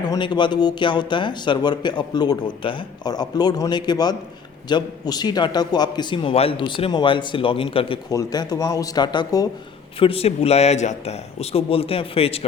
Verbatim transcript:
होने के बाद वो क्या होता है, सर्वर पे अपलोड होता है, और अपलोड होने के बाद जब उसी डाटा को आप किसी मोबाइल दूसरे मोबाइल से लॉगिन करके खोलते हैं तो वहाँ उस डाटा को फिर से बुलाया जाता है, उसको बोलते हैं फेच कर